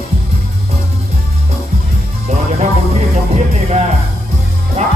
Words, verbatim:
โดยเฉพาะคนที่สมคิดนี่นะ